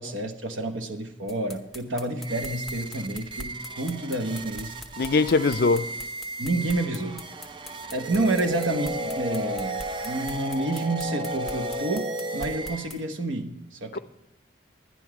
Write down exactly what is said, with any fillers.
processo, trouxeram uma pessoa de fora. Eu tava de férias nesse período também, fiquei puto da vida com isso. Ninguém te avisou? Ninguém me avisou. É, não era exatamente é, no mesmo setor que eu tô, mas eu conseguiria assumir. Só que